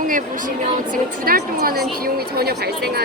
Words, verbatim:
해보시면 지금 두 달 동안은 비용이 전혀 발생하지